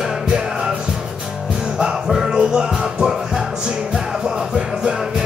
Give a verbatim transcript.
I've heard a lot, but I haven't seen half of anything.